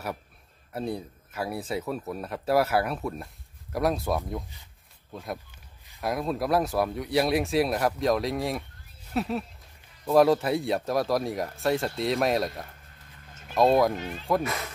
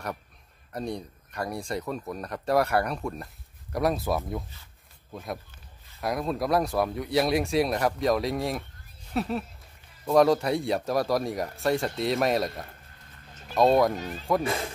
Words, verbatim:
ครับอันนี้ขางนี้ใส่ข้นขนนะครับแต่ว่าขางทั้งพุ่นนะกำลังสวมอยู่พุ่นครับขางทั้งพุ่นกำลังสวมอยู่เอียงเลี้ยงเสียงเลยครับเบี่ยวเลี้ยงเงี้ยเพราะว่ารถไถเหยียบแต่ว่าตอนนี้ก็ใส่สเตย์ไม่เลยก็เอาอันข้น